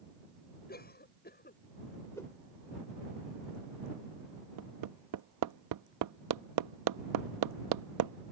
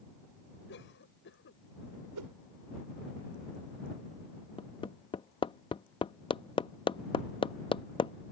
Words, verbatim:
(no speech)